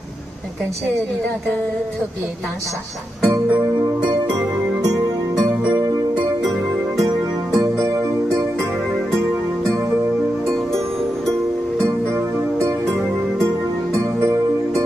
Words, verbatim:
感谢李大哥特别打赏。